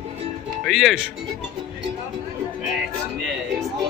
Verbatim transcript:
Idziesz? Nie, jest